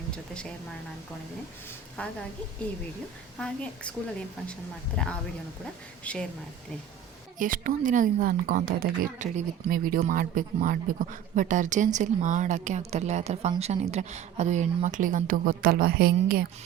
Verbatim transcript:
ನಿಮ್ಮ ಜೊತೆ ಶೇರ್ ಮಾಡೋಣ ಅಂದ್ಕೊಂಡಿದ್ದೀನಿ. ಹಾಗಾಗಿ ಈ ವಿಡಿಯೋ, ಹಾಗೆ ಸ್ಕೂಲಲ್ಲಿ ಏನು ಫಂಕ್ಷನ್ ಮಾಡ್ತಾರೆ ಆ ವಿಡಿಯೋನೂ ಕೂಡ ಶೇರ್ ಮಾಡ್ತೀನಿ. ಎಷ್ಟೊಂದು ದಿನದಿಂದ ಅನ್ಕೊತಾ ಇದ್ದೆ get ready with May video ಮಾಡಬೇಕು ಮಾಡಬೇಕು ಬಟ್ ಅರ್ಜೆನ್ಸಿಲಿ ಮಾಡೋಕ್ಕೆ ಆಗ್ತಾಯಿಲ್ಲ. ಆ ಥರ ಫಂಕ್ಷನ್ ಇದ್ದರೆ ಅದು ಹೆಣ್ಮಕ್ಳಿಗಂತೂ ಗೊತ್ತಲ್ವ ಹೆಂಗೆ